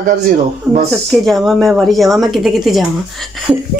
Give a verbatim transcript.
कर जीरो बस के जावा मैं वारी जावा मैं किते किते जावा